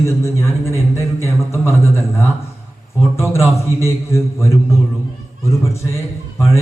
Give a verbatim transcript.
എന്ന് ഞാനിങ്ങനെ എൻ്റെ ഒരു കേമത്തം പറഞ്ഞതല്ല. ഫോട്ടോഗ്രാഫിയിലേക്ക് വരുമ്പോഴും ഒരു പക്ഷേ പഴയ